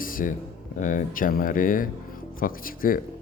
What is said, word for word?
e, kəməri faktiki